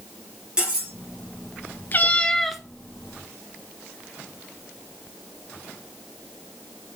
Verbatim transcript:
(no speech)